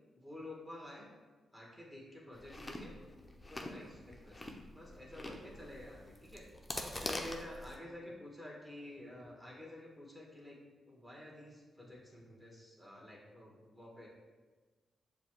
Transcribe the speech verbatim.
वो लोग वहाँ आए, आके देख के प्रोजेक्ट देखे, बस ऐसा बोल के चले गए आगे, ठीक है। फिर आगे जाके पूछा कि आगे जाके पूछा कि like why are these projects in this like वॉपेर,